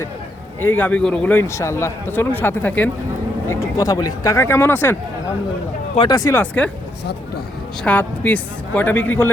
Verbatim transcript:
এই গাভী গরুগুলো ইনশাআল্লাহ। তো চলুন সাথে থাকেন, একটু কথা বলি। কাকা কেমন আছেন? আলহামদুলিল্লাহ। কয়টা ছিল আজকে? সাতটা। সাত পিস। কয়টা বিক্রি করলেন?